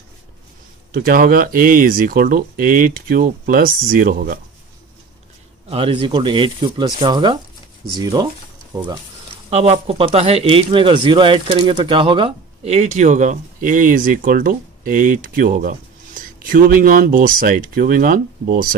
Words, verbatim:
तो क्या होगा, a is equal to eight Q plus zero होगा, r is equal to eight Q plus क्या होगा, जीरो होगा। अब आपको पता है एट में अगर जीरो ऐड करेंगे तो क्या होगा, एट ही होगा, a is equal to eight Q होगा। Cubing on both side, cubing on both side